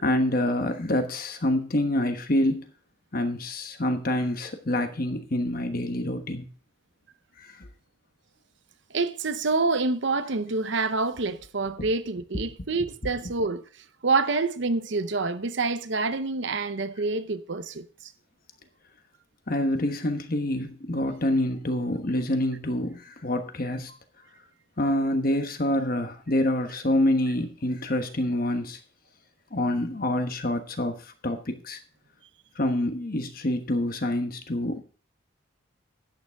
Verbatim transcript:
and uh, that's something I feel I'm sometimes lacking in my daily routine. It's so important to have outlets for creativity. It feeds the soul. What else brings you joy besides gardening and the creative pursuits? I've recently gotten into listening to podcasts. Uh, there's are uh, there are so many interesting ones on all sorts of topics, from history to science to